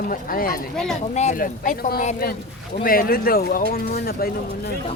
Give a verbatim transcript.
Ano yan eh? Melon. Ay, pomelo. Pomelo daw. Ako muna, painom muna.